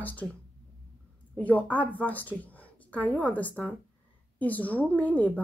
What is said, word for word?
adversary, your adversary, can you understand, is roaming about.